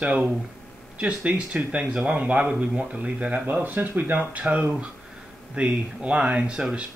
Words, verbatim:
So just these two things alone, why would we want to leave that out? Well, since we don't toe the line, so to speak,